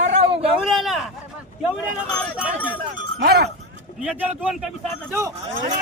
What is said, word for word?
एवढ्याला एवढ्याला मारा. एक जण दोन कमी साथ देऊ.